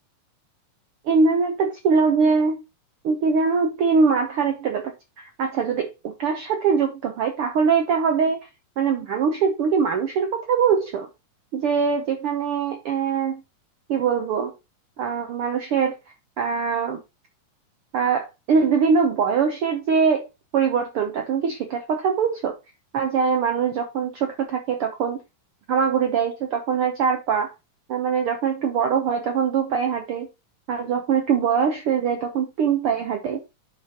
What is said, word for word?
এর নামে একটা ছিল যে কি যেন, তিন মাথার একটা ব্যাপার ছিল। আচ্ছা, যদি ওটার সাথে যুক্ত হয় তাহলে এটা হবে মানে মানুষের, তুমি কি মানুষের কথা বলছো? যে যেখানে আহ কি বলবো, আহ মানুষের আহ আহ এই বিভিন্ন বয়সের যে পরিবর্তনটা, তুমি কি সেটার কথা বলছো? আর যে মানুষ যখন ছোট থাকে তখন হামাগুড়ি দেয়, তো তখন হয় চার পা। আহ, মানে যখন একটু বড় হয় তখন দু পায়ে হাঁটে, আর যখন একটু বয়স হয়ে যায় তখন তিন পায়ে হাঁটে।